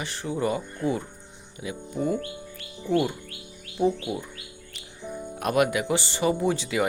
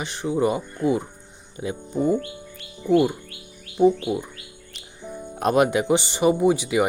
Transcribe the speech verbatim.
সুর কুর, তাহলে পু কুর পুকুর। আবার দেখো সবুজ দেওয়া